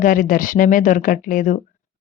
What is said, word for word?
గారి దర్శనమే దొరకట్లేదు.